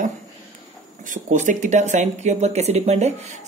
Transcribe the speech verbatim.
cosec theta sine के ऊपर कैसे डिपेंड है,